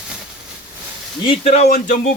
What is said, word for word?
ಈ ತರ ಒಂದ್ ಜಂಬೂ